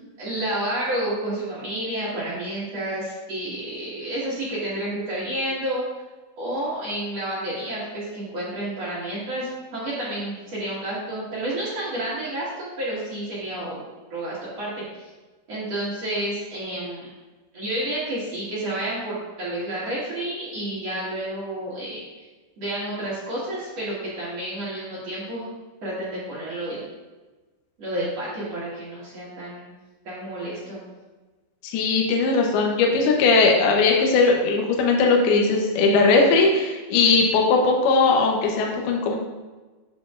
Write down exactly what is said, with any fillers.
lavar o con su familia para mientras, eh, eso sí que tendrían que estar yendo, o en lavanderías, pues que encuentren para mientras, aunque también sería un gasto, tal vez no es tan grande el gasto, pero sí sería otro gasto aparte. Entonces, em, yo diría que sí, que se vayan por tal vez la refri y ya luego eh, vean otras cosas, pero que también al mismo tiempo traten de poner lo del, lo del patio para que no sea tan, tan molesto. Sí, tienes razón. Yo pienso que habría que hacer lo- justamente lo que dices, eh, la refri, y poco a poco, aunque sea un poco incómodo,